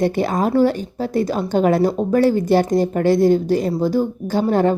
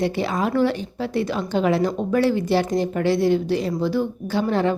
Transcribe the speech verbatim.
ಇದಕ್ಕೆ ಆರುನೂರ ಇಪ್ಪತ್ತೈದು ಅಂಕಗಳನ್ನು ಒಬ್ಬಳೇ ವಿದ್ಯಾರ್ಥಿನಿ ಪಡೆದಿರುವುದು ಎಂಬುದು ಗಮನಾರ್ಹ.